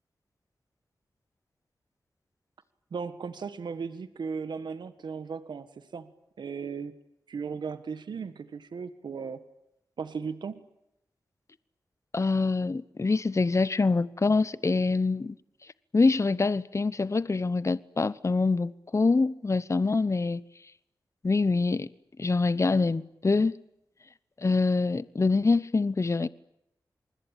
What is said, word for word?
Donc, comme ça, tu m'avais dit que là maintenant, tu es en vacances, c'est ça? Et tu regardes des films, quelque chose pour euh, passer du temps? Euh, oui, c'est exact, je suis en vacances et euh, oui, je regarde des films. C'est vrai que j'en regarde pas vraiment beaucoup récemment, mais oui, oui, j'en regarde un peu. Euh, le dernier film que j'ai regardé,